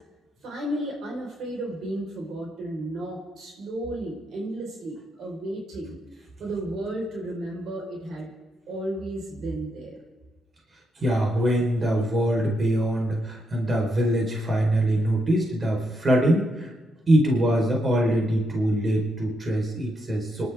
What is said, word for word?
Finally, unafraid of being forgotten, knocked slowly, endlessly, awaiting for the world to remember it had always been there. Yeah, when the world beyond the village finally noticed the flooding, it was already too late to trace its source.